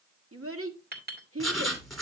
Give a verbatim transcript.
You ready? Here we go.